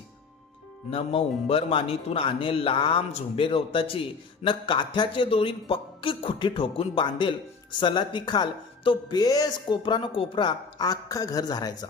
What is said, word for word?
न मग उंबरमानीतून आणेल लांब झोंबे गवताची, न काथ्याचे दोरीन पक्की खुटी ठोकून बांधेल सलाती खाल तो बेस कोपरा न कोपरा आख्खा घर झारायचा.